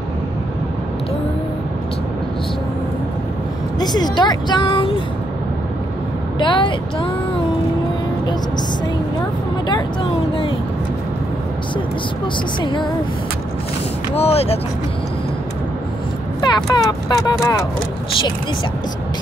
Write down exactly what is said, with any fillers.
Dirt zone. This is Dirt Zone. Dirt Zone. Where does it say Nerf on my Dirt Zone thing? So it's supposed to say Nerf. Well, it doesn't. Bow, bow, bow, bow, bow. Oh, check this out. It's